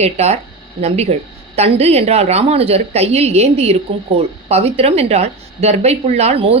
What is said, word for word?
கேட்டார் நம்பிகள். தண்டு என்றால் ராமானுஜர் கையில் ஏந்தி இருக்கும் கோள், பவித்திரம் என்றால் தர்பை புல்லால் மோதி